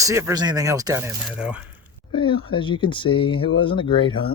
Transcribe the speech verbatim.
See if there's anything else down in there, though. Well, as you can see, it wasn't a great hunt.